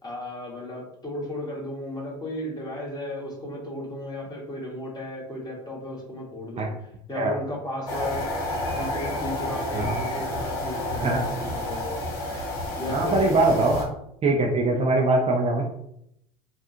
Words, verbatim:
आ, मतलब तोड़ फोड़ कर दूं, मतलब कोई डिवाइस है उसको मैं तोड़ दूं, या फिर कोई रिमोट है, कोई लैपटॉप है उसको मैं फोड़ दूं, या फिर अच्छा। उनका पासवर्ड उनके थ्रू चुरा के हम्म, आगे यूज करूं हाँ किसी चीज़ को, या हाँ, फिर। पर एक बात बताओ। ठीक है ठीक है, तुम्हारी बात समझ आ गई।